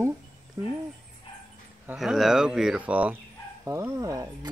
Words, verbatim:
Hello, beautiful. Ah.